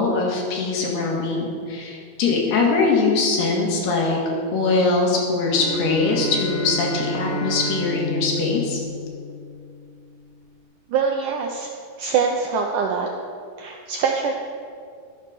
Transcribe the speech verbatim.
of peace around me. Do you ever use scents like oils or sprays to set the atmosphere in your space? Well, yes, scents help a lot, especially